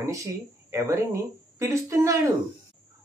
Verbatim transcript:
మనిషి ఎవరిని పిలుస్తున్నాడు?